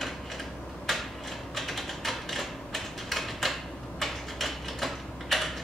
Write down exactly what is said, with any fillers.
(no speech)